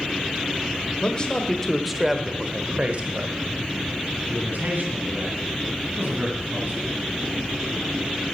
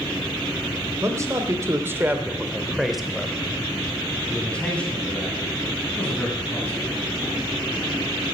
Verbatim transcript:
Let's not be too extravagant with our crazy, but the intention of that was very close.